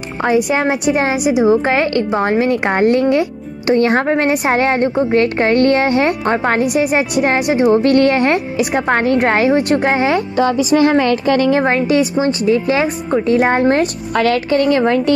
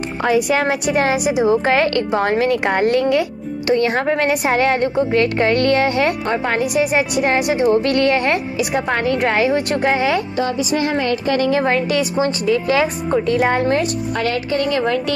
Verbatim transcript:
और इसे हम अच्छी तरह से धोकर एक बाउल में निकाल लेंगे। तो यहाँ पर मैंने सारे आलू को ग्रेट कर लिया है और पानी से इसे अच्छी तरह से धो भी लिया है। इसका पानी ड्राई हो चुका है। तो अब इसमें हम ऐड करेंगे वन टीस्पून चिली फ्लेक्स, कुटी लाल मिर्च और ऐड करेंगे वन टी